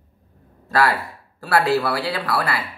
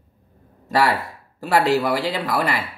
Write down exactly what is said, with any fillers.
Đây, chúng ta điền vào cái dấu chấm hỏi này.